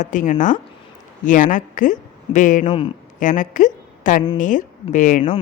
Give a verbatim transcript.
பார்த்திங்கன்னா எனக்கு வேணும், எனக்கு தண்ணீர் வேணும்.